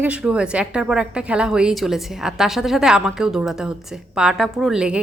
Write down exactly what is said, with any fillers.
থেকে শুরু হয়েছে, একটার পর একটা খেলা হয়েই চলেছে, আর তার সাথে সাথে আমাকেও দৌড়াতে হচ্ছে, পাটা পুরো লেগে